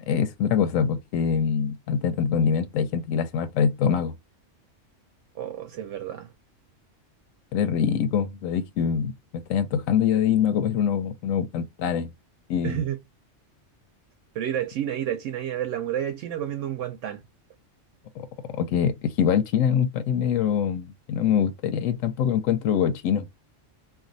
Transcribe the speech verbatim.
Es otra cosa, porque mm, al tener tanto condimento hay gente que le hace mal para el estómago. Oh, sí, es verdad. Pero es rico, ¿sabéis que me estoy antojando ya de irme a comer unos, unos guantanes? Y Pero ir a China, ir a China, ir a ver la muralla china comiendo un guantán. o que es que igual China es un país medio que no me gustaría ir tampoco, lo encuentro cochino.